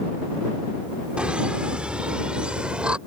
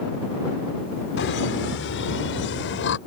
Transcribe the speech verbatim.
(no speech)